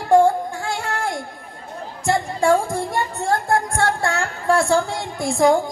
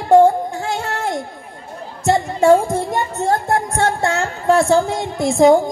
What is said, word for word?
bốn hai hai. Trận đấu thứ nhất giữa Tân Sơn tám và Xóm Hin tỷ số